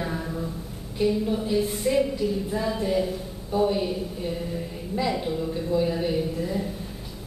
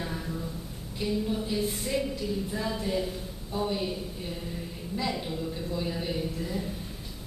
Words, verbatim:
che no, e se utilizzate poi eh, il metodo che voi avete,